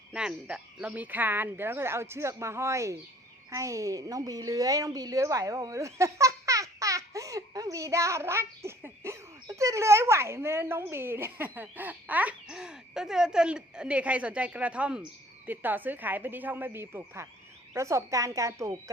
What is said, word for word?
นั่นเรามีคานเดี๋ยวเราก็จะเอาเชือกมาห้อยให้น้องบีเลื้อยน้องบีเลื้อยไหวเปล่าไม่รู้ น้องบีน่ารักจะเลื้อยไหวไหมน้องบีเนี่ยอะจะจะจะเด็กใครสนใจกระท่อมติดต่อซื้อขายไปที่ช่องแม่บีปลูกผักประสบการณ์การปลูก